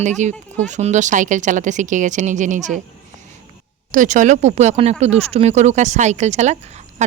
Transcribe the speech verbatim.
দেখি খুব সুন্দর সাইকেল চালাতে শিখে গেছে নিজে নিজে। তো চলো পুপু এখন একটু দুষ্টুমি করুক আর সাইকেল চালাক। আর